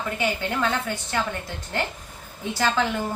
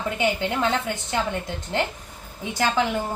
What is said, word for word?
అప్పటికే అయిపోయినాయి. మళ్ళీ ఫ్రెష్ చేపలు అయితే వచ్చినాయి. ఈ చేపలను